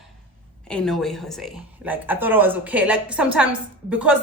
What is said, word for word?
ain't no way, Jose. Like, I thought I was okay. Like, sometimes, because